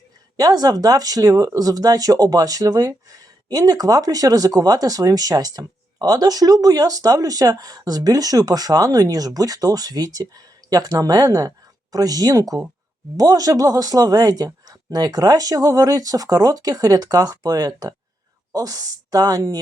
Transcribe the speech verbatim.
Я завдачі обачливий і не кваплюся ризикувати своїм щастям. А до шлюбу я ставлюся з більшою пошаною, ніж будь-хто у світі. Як на мене, про жінку, Боже благословення, найкраще говориться в коротких рядках поета. Останні